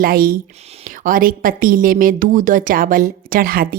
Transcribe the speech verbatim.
लाई और एक पतीले में दूध और चावल चढ़ा दिया।